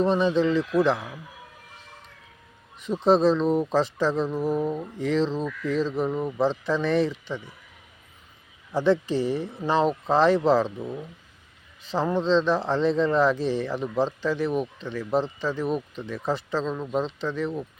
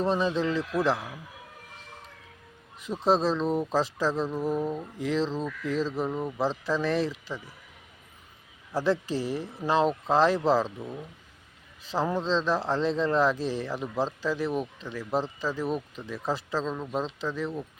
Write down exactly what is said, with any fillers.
ಜೀವನದಲ್ಲಿ ಕೂಡ ಸುಖಗಳು ಕಷ್ಟಗಳು ಏರುಪೇರುಗಳು ಬರ್ತಾನೇ ಇರ್ತದೆ. ಅದಕ್ಕೆ ನಾವು ಕಾಯಬಾರ್ದು. ಸಮುದ್ರದ ಅಲೆಗಳಾಗಿ ಅದು ಬರ್ತದೆ ಹೋಗ್ತದೆ ಬರ್ತದೆ ಹೋಗ್ತದೆ ಕಷ್ಟಗಳು ಬರ್ತದೆ ಹೋಗ್ತದೆ.